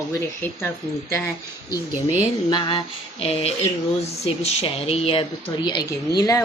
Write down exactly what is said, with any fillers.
وريحتها في منتهى الجمال مع الرز بالشعرية بطريقة جميلة.